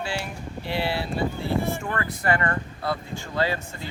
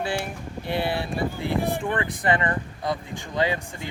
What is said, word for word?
In the historic center of the Chilean city